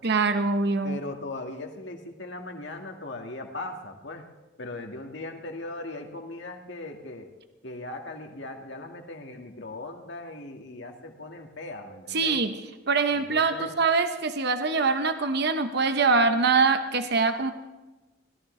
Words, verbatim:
Claro, obvio. Pero todavía si le hiciste en la mañana, todavía pasa, pues. Pero desde un día anterior y hay comidas que, que, que ya, cali- ya, ya las metes en el microondas y, y ya se ponen feas, ¿me entendés? Sí, por ejemplo, tú Entonces, sabes que si vas a llevar una comida no puedes llevar nada que sea como